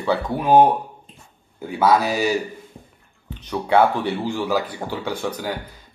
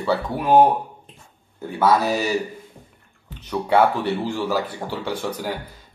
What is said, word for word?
Qualcuno rimane scioccato dell'uso della Chiesa Cattolica per l'associazione